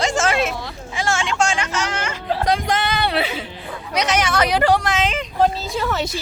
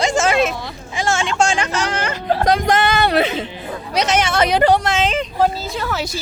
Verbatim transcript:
โอ้ย sorry ฮัลโหลอันนี้ปอนะคะซ้ำๆมีใครอยากออก YouTube ไหมคนนี้ชื่อหอยชี